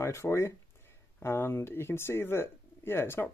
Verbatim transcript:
for you, and you can see that, yeah, it's not